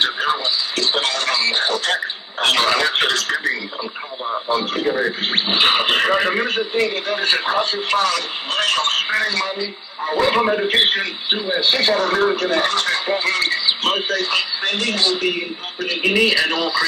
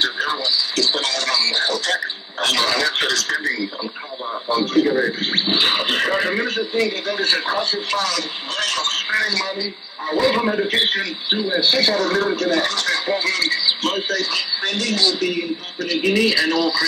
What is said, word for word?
everyone is putting it on OPEC. You know, and that's the spending on on cigarettes. Now, the minister thinks that that is a classified way of spending money away from education to uh, six hundred million to the program. Most spending will be in Papua New Guinea and all.